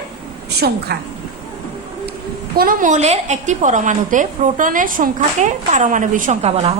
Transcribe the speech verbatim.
সংখ্যা। কোনো মৌলের একটি পরমাণুতে প্রোটনের সংখ্যাকে পারমাণবিক সংখ্যা বলা হয়।